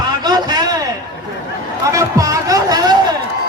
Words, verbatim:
पागल है, अबे पागल है।